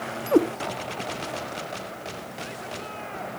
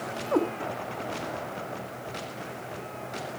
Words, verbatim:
(no speech)